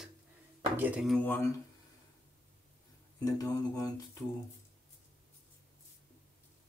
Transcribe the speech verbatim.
get a new one, and then I'm going to